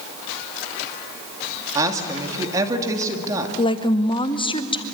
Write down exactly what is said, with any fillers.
Ask him if he ever tasted duck. Like a monster